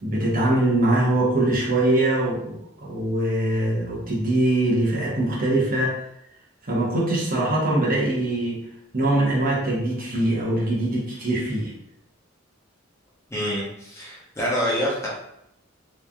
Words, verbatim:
بتتعامل معاه هو كل شوية و... و- وبتديه لفئات مختلفة. فما كنتش صراحة بلاقي نوع من أنواع التجديد فيه أو الجديد الكتير فيه. امم لا، انا غيرت.